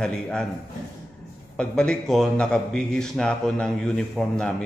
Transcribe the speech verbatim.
Halian. Pagbalik ko, nakabihis na ako ng uniform namin.